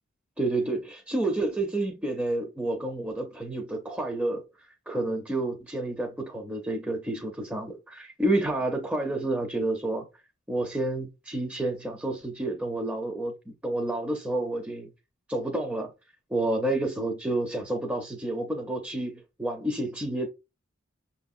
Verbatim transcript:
对对对，所以我觉得在这一边呢，我跟我的朋友的快乐可能就建立在不同的这个基础之上了。因为他的快乐是他觉得说，我先提前享受世界，等我老了，我等我老的时候我已经走不动了，我那个时候就享受不到世界，我不能够去玩一些激烈